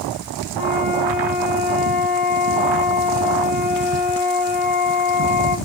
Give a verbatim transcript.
(no speech)